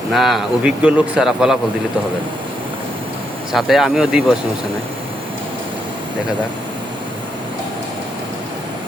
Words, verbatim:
না, অভিজ্ঞ লোক ছাড়া ফলাফল দিলে তো হবে না। সাথে আমিও দিব, সমস্যা নাই, দেখা যাক।